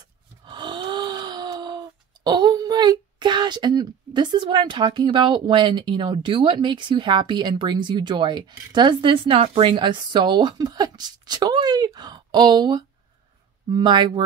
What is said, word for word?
Oh my gosh. And this is what I'm talking about when, you know, do what makes you happy and brings you joy. Does this not bring us so much joy? Oh my word.